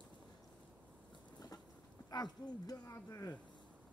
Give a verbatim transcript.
Achtung, Gerade!